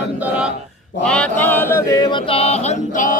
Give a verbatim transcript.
पाताल देवता हंता